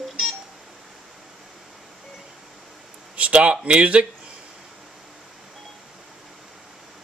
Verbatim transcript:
Stop music.